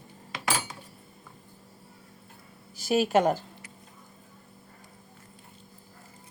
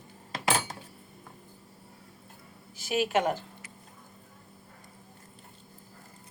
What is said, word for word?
সেই কালার।